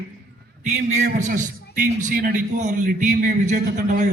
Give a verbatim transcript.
Team A versus team C ನಡೀತು. ಅದರಲ್ಲಿ team A ವಿಜೇತ ತಂಡವಾಗಿ